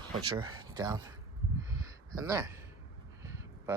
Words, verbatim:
which are down in there.